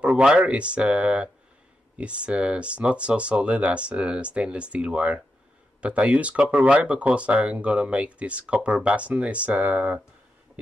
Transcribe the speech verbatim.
copper wire is uh, is uh, not so solid as uh, stainless steel wire. But I use copper wire because I'm gonna make this copper basin is uh,